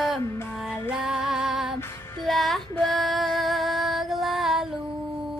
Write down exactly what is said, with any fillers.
malam telah berlalu.